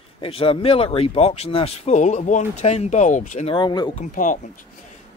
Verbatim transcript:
It's a military box and that's full of one ten bulbs in their own little compartments.